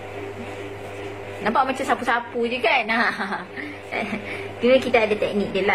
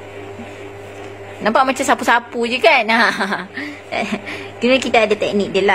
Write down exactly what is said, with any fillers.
Nampak macam sapu-sapu je kan. Kira kita ada teknik dia